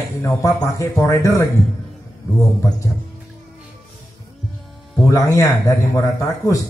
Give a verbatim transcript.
Innova pakai Forerunner lagi dua puluh empat jam. Pulangnya dari Muratakus